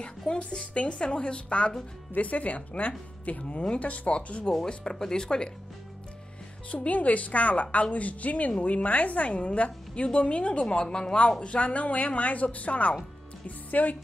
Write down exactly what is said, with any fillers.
consistência no resultado desse evento, né? Ter muitas fotos boas para poder escolher. Subindo a escala, a luz diminui mais ainda e o domínio do modo manual já não é mais opcional. E seu